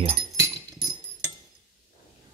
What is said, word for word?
Yeah.